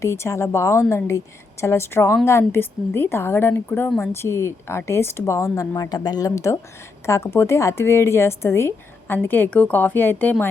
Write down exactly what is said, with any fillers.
Tea చాలా బాగుందండి. చాలా స్ట్రాంగ్గా అనిపిస్తుంది, తాగడానికి కూడా మంచి ఆ టేస్ట్ బాగుందన్నమాట బెల్లంతో. కాకపోతే అతి వేడి చేస్తుంది, అందుకే ఎక్కువ కాఫీ అయితే మా